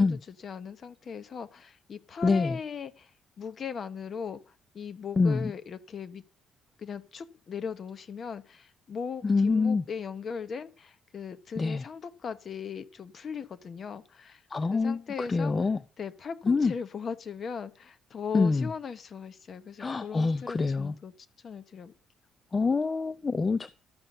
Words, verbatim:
도 음. 주지 않은 상태에서 이 네. 팔의 무게만으로 이 음. 목을 이렇게 밑 그냥 축 내려 놓으시면 목 음. 뒷목에 연결된 그 등의 네. 상부까지 좀 풀리거든요. 그 어 상태에서 그래요? 네 음. 팔꿈치를 모아 주면 더 음. 시원할 수가 있어요. 그래서 고런 어 그래요? 스트레칭도 추천을 드려 볼게요. 어. 어 저